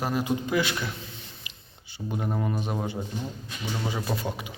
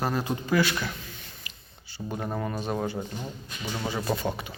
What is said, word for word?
Стане тут пишка, що буде нам воно заважати, ну, будемо вже по факту.